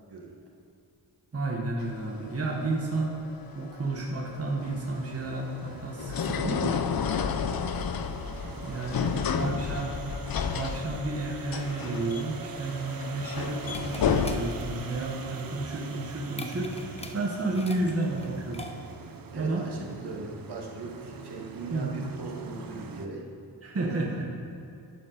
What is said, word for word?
görün. Aynen öyle abi. Ya bir insan o konuşmaktan, bir insan bir şeyler anlatmaktan sıkılıyor. Yani bu akşam, bu akşam bir evlere gidiyorum. İşte neşeli konuşuyorum. Veya konuşuyor, konuşuyor, konuşuyor. Ben sadece bir yüzden bakıyorum. Evet, aşağıda öyle başlıyor. Şey, dünya bir toz konusu diyerek.